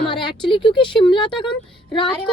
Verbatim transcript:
हमारा एक्चुअली, क्योंकि शिमला तक हम रात को